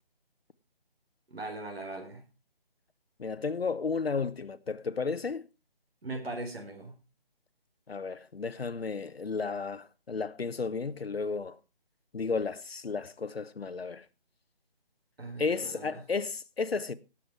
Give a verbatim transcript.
Vale, vale, vale. Mira, tengo una última. ¿Te, te parece? Me parece, amigo. A ver, déjame la, la pienso bien, que luego digo las, las cosas mal. A ver. Es, a- Ah, es, es así.